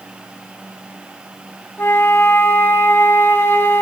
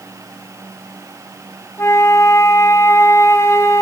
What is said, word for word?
(no speech)